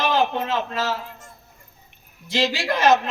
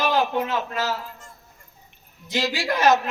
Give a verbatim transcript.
आपण आपला जे बी काय आपला